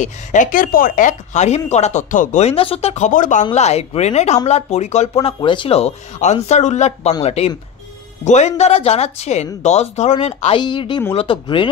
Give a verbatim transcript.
একের পর এক হাড়হিম করা তথ্য। গোয়েন্দা সূত্রের খবর, বাংলায় গ্রেনেড হামলার পরিকল্পনা করেছিল আনসারুল্লাহ বাংলা টিম। গোয়েন্দারা জানাচ্ছেন দশ ধরনের আইইডি মূলত গ্রেনেড